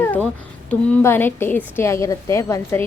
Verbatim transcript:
ತುಂಬಾ ಟೇಸ್ಟಿಯಾಗಿರುತ್ತೆ. ಒಂದ್ಸರಿ